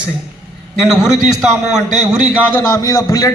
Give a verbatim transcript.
నిన్ను ఉరి తీస్తాము అంటే ఉరి కాదు, నా మీద బుల్లెట్